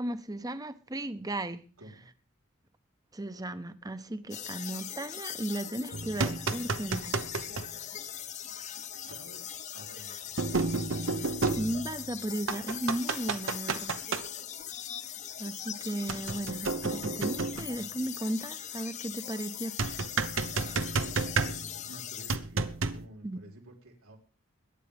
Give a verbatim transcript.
¿Cómo se llama? Free Guy. Se llama. Así que anotala y la tenés que ver. Vaya por ella. Es muy buena, la verdad. Así que, bueno, espero que te guste y después me contás a ver qué te pareció.